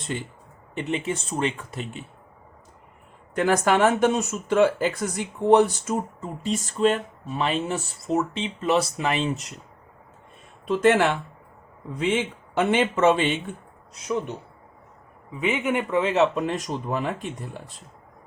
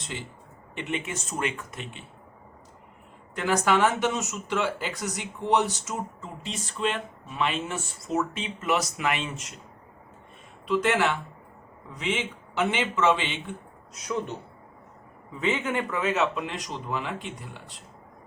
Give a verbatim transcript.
છે એટલે કે સુરેખ થઈ ગઈ. તેના સ્થાનાંતરનું સૂત્ર x is equals to two T square minus forty plus nine છે. તો તેના વેગ અને પ્રવેગ શોધો. વેગ અને પ્રવેગ આપણને શોધવાના કીધેલા છે.